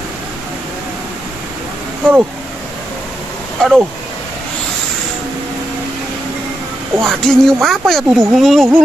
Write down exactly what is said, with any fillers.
Aduh. Aduh. Wah, dia nyium apa ya tuh tuh.